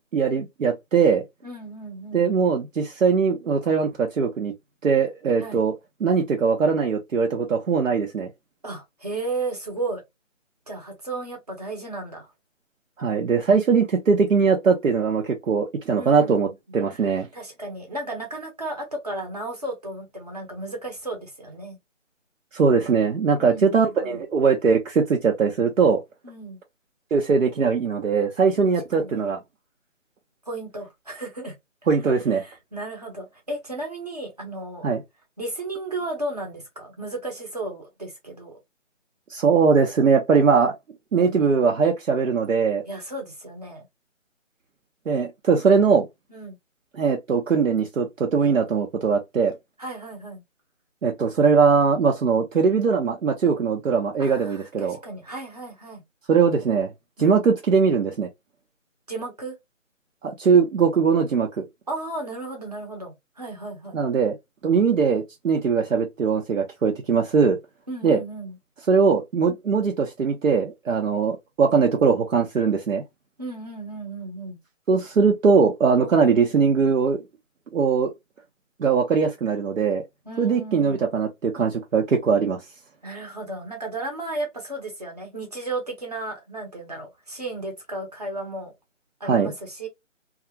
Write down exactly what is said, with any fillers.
やりやって、うんうんうん、でもう実際に台湾とか中国に行って、えーとはい、何言ってるかわからないよって言われたことはほぼないですね。あ、へえ、すごい。じゃあ発音やっぱ大事なんだ。はい、で最初に徹底的にやったっていうのがまあ結構生きたのかなと思ってますね。うん、確かになんかなかなか後から直そうと思ってもなんか難しそうですよね。そうですね。なんか中途半端に覚えて癖ついちゃったりすると、うん、修正できないので最初にやっちゃうっていうのがポイントポイントですね。なるほど。え、ちなみにあの、はい、リスニングはどうなんですか？難しそうですけど。そうですね。やっぱりまあネイティブは早く喋るので、いやそうですよね。で、ただそれの、うん、えっと訓練にしととてもいいなと思うことがあって、はいはいはい。えっとそれがまあそのテレビドラマ、まあ中国のドラマ、映画でもいいですけど、確かにはいはいはい。それをですね、字幕付きで見るんですね。字幕？あ、中国語の字幕。ああ、なるほどなるほど。はいはいはい。なので耳でネイティブが喋ってる音声が聞こえてきます。うんうんうん、で。それをも文字として見てあの分かんないところを補完するんですね。うんうんうんうんうん。そうするとあのかなりリスニングををが分かりやすくなるので、それで一気に伸びたかなっていう感触が結構あります。なるほど。なんかドラマはやっぱそうですよね。日常的ななんていうんだろう、シーンで使う会話もありますし、はい、